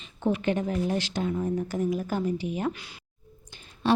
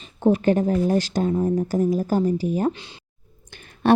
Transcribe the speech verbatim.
കൂർക്കയുടെ വെള്ളം ഇഷ്ടമാണോ എന്നൊക്കെ നിങ്ങൾ കമൻറ്റ് ചെയ്യുക.